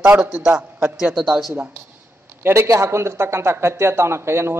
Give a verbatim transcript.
ತಾಡುತ್ತಿದ್ದ ಕತ್ತಿ ಎತ್ತ ಧಾವಿಸಿದ. ಎಡಕ್ಕೆ ಹಾಕೊಂಡಿರ್ತಕ್ಕಂಥ ಕತ್ತಿ ಎತ್ತ ಅವನ ಕೈಯನ್ನು